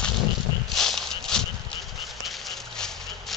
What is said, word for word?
(no speech)